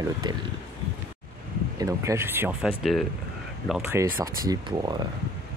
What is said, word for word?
à l'hôtel. Et donc là je suis en face de l'entrée et sortie pour euh,